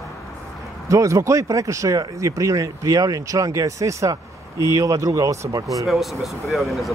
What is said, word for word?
Zbog kojih prekršaja je prijavljen član G S S-a i ova druga osoba? Sve osobe su prijavljene za